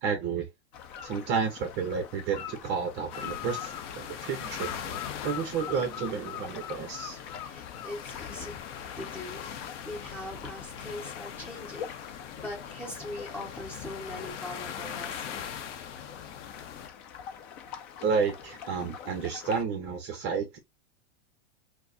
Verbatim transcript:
I agree. Sometimes I feel like we get too caught up in the present of the future, but we forgot to learn from the past. It's easy to do with how fast things are changing, but history offers so many valuable lessons. Like um, understanding our society.